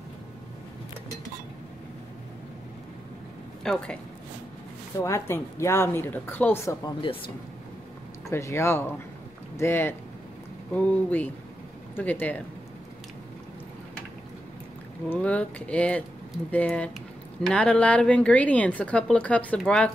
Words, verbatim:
Okay. So I think y'all needed a close-up on this one. Because y'all, that, ooh-wee. Look at that. Look at that. Not a lot of ingredients. A couple of cups of broccoli.